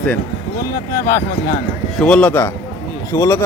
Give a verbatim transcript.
সুবলতা সুবলতা সুবলতা